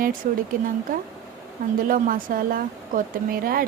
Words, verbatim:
minutes ఉడికినాక అందులో మసాలా కొత్తిమీర